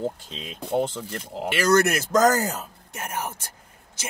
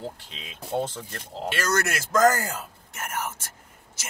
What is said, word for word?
Okay. Also give off. Here it is. Bam! Get out. Check.